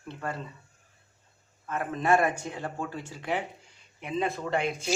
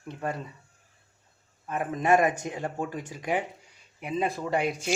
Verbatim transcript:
இங்கே பாருங்கள், அரை மணி நேரம் ஆச்சு. எல்லாம் போட்டு வச்சுருக்கேன். எண்ணெய் சூடாயிருச்சு.